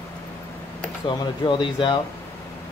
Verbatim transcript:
So I'm going to drill these out.